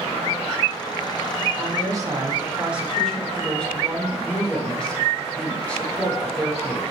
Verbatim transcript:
On their side, the prosecution produced one new witness in support of their case.